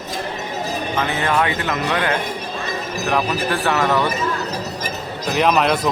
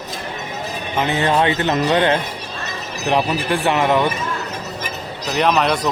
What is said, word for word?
आणि हा इथे लंगर आहे, तर आपण तिथेच जाणार आहोत. तर या माझ्यासोबत.